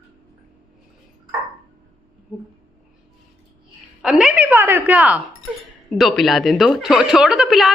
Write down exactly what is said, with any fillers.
अब नहीं पी पा रहे हो क्या? दो पिला दें, दो छो, छोड़ो तो पिला